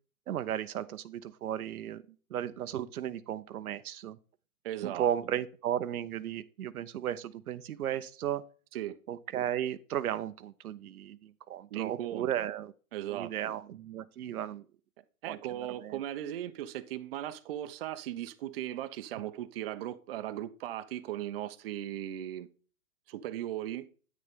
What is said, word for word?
E magari salta subito fuori la ri la soluzione di compromesso. Un po' un Esatto. brainstorming di: "Io penso questo, tu pensi questo, Sì. okay, troviamo un punto di di incontro." L'incontro, Oppure un'idea esatto. innovativa, mhmm, E può anche andare ecco, bene. come ad esempio settimana scorsa si discuteva, ci siamo tutti raggro raggruppati con i nostri superiori